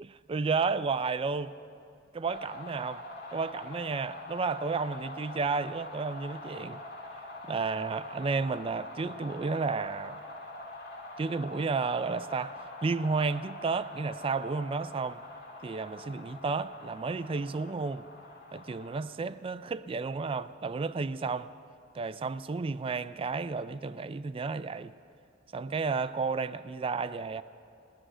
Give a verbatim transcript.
Tôi nhớ hoài luôn. Cái bối cảnh nào? Cái bối cảnh đó nha, lúc đó là tụi ông mình như chưa chơi, lúc đó tụi ông như nói chuyện là anh em mình là trước cái buổi đó là trước cái buổi uh, gọi là sao liên hoan trước Tết, nghĩa là sau buổi hôm đó xong thì là mình sẽ được nghỉ Tết, là mới đi thi xuống luôn. Là trường mình nó xếp nó khích vậy luôn, đúng không? Là bữa đó thi xong rồi xong xuống liên hoan cái rồi mới cho nghỉ, tôi nhớ là vậy. Xong cái uh, cô đang đặt visa về